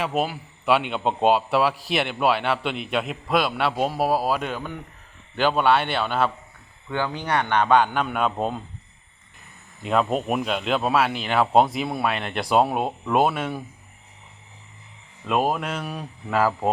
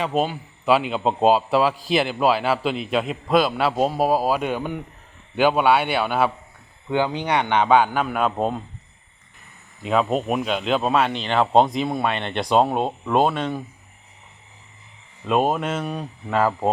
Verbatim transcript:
ครับผมตอนนี้ก็ประกอบแต่ว่าเคลียร์เรียบร้อยนะครับตัวนี้จะให้เพิ่มนะผมเพราะว่าออเดอร์มันเหลือบ่หลายแล้วนะครับเพื่อมีงานหน้าบ้านนำนะครับผมนี่ครับพกหุ่นก็เหลือประมาณนี้นะครับของสีเมืองใหม่น่ะจะสองโลโลนึงโลนึงนะครับผม